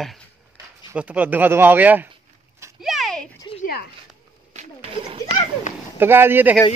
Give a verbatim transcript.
दोस्तों पूरा धुआं धुआं हो गया। ये तो गाइस ये देखो